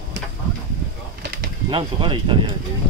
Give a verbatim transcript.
なんとかでイタリアで。